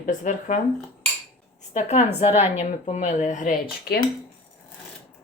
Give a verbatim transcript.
без верха. Стакан зарані ми помили гречки.